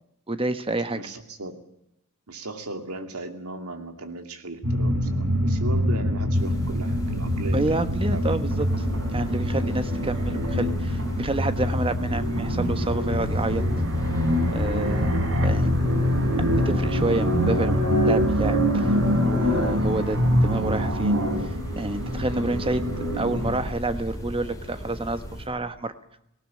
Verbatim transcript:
ودايس في أي حاجة. مستخسر مستخسر إبراهيم سعيد إن هو ما ما كمّلش في الاحتراف بصراحة، بس برضه يعني ما حدش بياخد كل حاجة، العقلية هي كده عقليات آه بالضبط، يعني اللي بيخلّي ناس تكمّل وبيخلّي بيخلّي حد زي محمد عبد المنعم يحصل له إصابة فيقعد يعيّط. آآ يعني بتفرق شوية من دافع لاعب للاعب، وهو ده دماغه رايحة فين. يعني أنت تخيل إن إبراهيم سعيد أول ما راح هيلاعب ليفربول يقول لك لأ خلاص أنا هاصبغ شعري أحمر